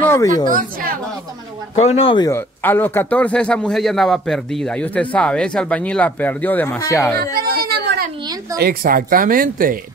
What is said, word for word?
novios. Con novios. A los catorce esa mujer ya andaba perdida. Y usted sabe, ese albañil la perdió demasiado. Ajá, pero de enamoramiento. Exactamente.